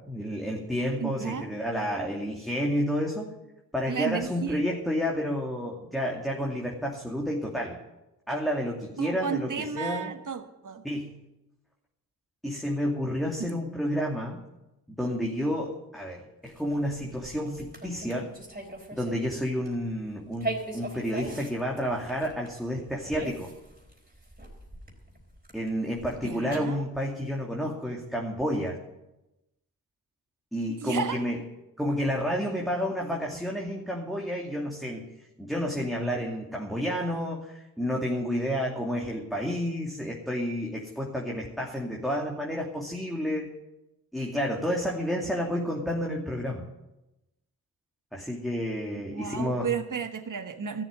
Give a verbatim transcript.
el, el tiempo, si es que ¿Ya? te da la- el ingenio y todo eso, para La que hagas un energía. proyecto ya, pero ya, ya con libertad absoluta y total. Habla de lo que Tú quieras, de con lo que sea. tema, todo. Sí, y se me ocurrió hacer un programa donde yo, a ver, es como una situación Okay, ficticia, just take it off for a donde yo second. soy un, Take un- this un off your periodista face. que va a trabajar al sudeste asiático, en, en particular a ¿Ya? un país que yo no conozco, es Camboya. Y como que ¿Ya? me, como que la radio me paga unas vacaciones en Camboya y yo no sé, yo no sé ni hablar en camboyano, no tengo idea cómo es el país, estoy expuesto a que me estafen de todas las maneras posibles. Y claro, toda esa vivencia la voy contando en el programa. Así que Wow, hicimos, pero espérate, espérate. No,